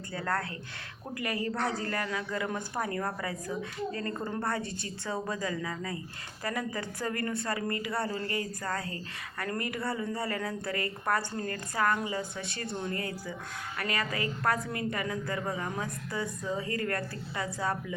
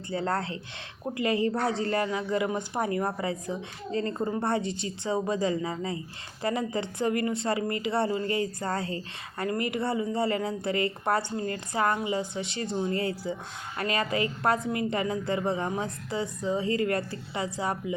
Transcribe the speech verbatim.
घेतलेला आहे. कुठल्याही भाजीला ना गरमच पाणी वापरायचं, जेणेकरून भाजीची चव बदलणार नाही. त्यानंतर चवीनुसार मीठ घालून घ्यायचं आहे आणि मीठ घालून झाल्यानंतर एक पाच मिनिट चांगलं असं शिजवून घ्यायचं. आणि आता एक पाच मिनिटानंतर बघा मस्त असं हिरव्या तिखटाचं आपलं